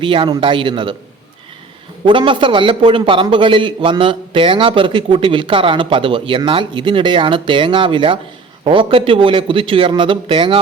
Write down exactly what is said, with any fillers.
രീതിയാണുണ്ടായിരുന്നത്. ഉടമസ്ഥർ വല്ലപ്പോഴും പറമ്പുകളിൽ വന്ന് തേങ്ങ പെറുക്കിക്കൂട്ടി വിൽക്കാറാണ് പതിവ്. എന്നാൽ ഇതിനിടെയാണ് തേങ്ങാവില റോക്കറ്റ് പോലെ കുതിച്ചുയർന്നതും തേങ്ങ